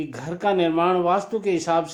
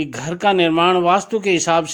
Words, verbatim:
घर का निर्माण वास्तु के हिसाब से